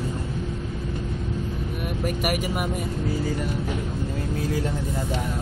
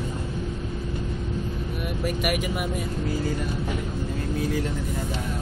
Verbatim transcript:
Bike tayo dyan mamaya. Mili lang ang dilim. Mili lang na dinadaan.